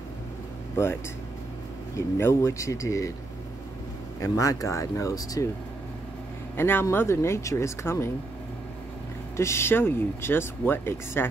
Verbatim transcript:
But you know what you did. And my God knows too. And now Mother Nature is coming to show you just what exactly